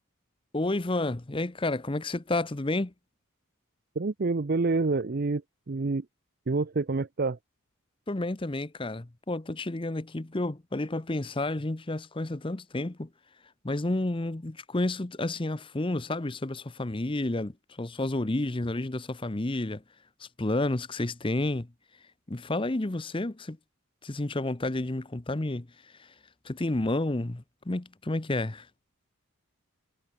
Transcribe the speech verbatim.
Oi, Ivan. E aí, cara, como é que você tá? Tudo bem? Tranquilo, beleza. E, e, e você, como é que tá? Tô bem também, cara. Pô, tô te ligando aqui porque eu parei pra pensar, a gente já se conhece há tanto tempo, mas não, não te conheço assim a fundo, sabe? Sobre a sua família, suas, suas origens, a origem da sua família, os planos que vocês têm. Me fala aí de você, o que você se sentir à vontade aí de me contar. Me... Você tem irmão? Como é que, como é que é?